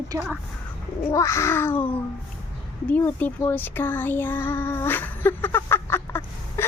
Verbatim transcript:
Wow, beautiful sky.